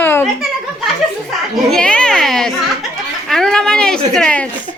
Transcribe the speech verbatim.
Ay, talagang kasya sa akin. Yes. Ano naman yung stress?